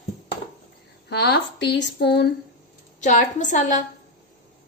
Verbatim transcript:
half tea spoon chaat masala,